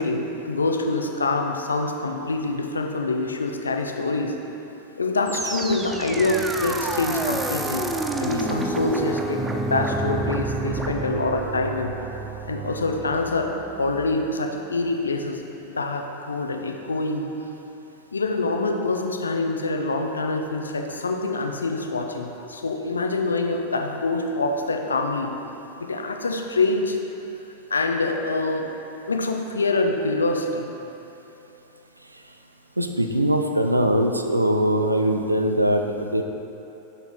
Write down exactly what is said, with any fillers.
Ghost in the sky sounds completely different from the usual scary stories. If that's true, then the idea of fake staying in the ghost also sounds like it compares to a place we spend a lot of time in. And also, tunnels are already such eerie places, dark, cold, and echoing. Even a normal person standing inside a long tunnel feels like something unseen is watching. So imagine knowing that ghost walks there calmly. It adds a strange and uh, mix of fear and curiosity. Speaking of tunnels, uh, I read that